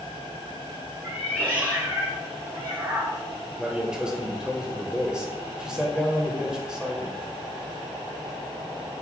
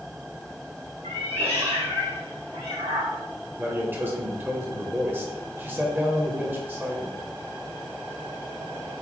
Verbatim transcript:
Very interesting the tones of her voice. She sat down on the bench beside him.